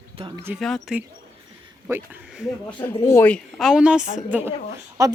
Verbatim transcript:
Так, девятый. Ой. Ой, а у нас...